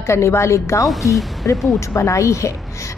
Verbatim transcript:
करने वाले गांव की रिपोर्ट बनाई है।